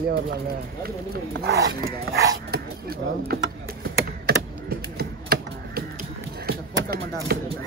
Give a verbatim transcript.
வரலாங்க போட்ட மாட்டாங்க